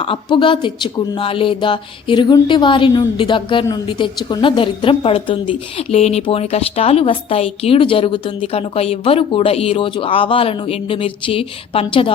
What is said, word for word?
అప్పుగా తెచ్చుకున్న లేదా ఇరుగుంటి వారి నుండి దగ్గర నుండి తెచ్చుకున్న దరిద్రం పడుతుంది. లేనిపోని కష్టాలు వస్తాయి, కీడు జరుగుతుంది. కనుక ఎవ్వరు కూడా ఈరోజు ఆవాలను, ఎండుమిర్చి, పంచదార